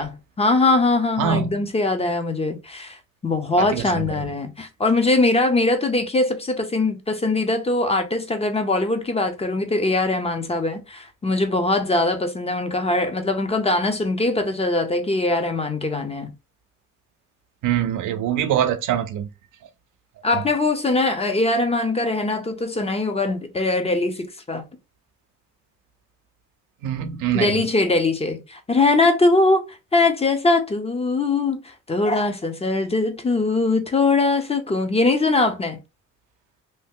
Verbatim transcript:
हाँ हाँ हाँ हाँ हाँ, हाँ। एकदम से याद आया मुझे। बहुत आतिफ असलम शानदार है। है। और मुझे मेरा मेरा तो देखिए सबसे पसंद पसंदीदा तो आर्टिस्ट, अगर मैं बॉलीवुड की बात करूंगी तो ए आर रहमान साहब हैं। मुझे बहुत ज्यादा पसंद है उनका हर, मतलब उनका गाना सुन के ही पता चल जाता है कि ए आर रहमान के गाने हैं। हम्म ये वो भी बहुत अच्छा मतलब। आपने वो सुना ए आर रहमान का रहना तो तो सुना ही होगा, दिल्ली सिक्स का। हम्म, नहीं। दिल्ली छे, दिल्ली छे। रहना तू है जैसा तू, थोड़ा सा सर्द तू, थोड़ा सुकून, ये नहीं सुना आपने?